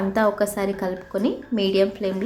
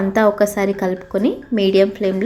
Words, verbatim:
అంతా ఒకసారి కలుపుకొని మీడియం ఫ్లేమ్లో